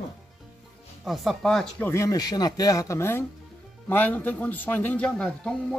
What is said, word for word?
Essa parte que eu vinha mexer na terra também, mas não tem condições nem de andar, de tão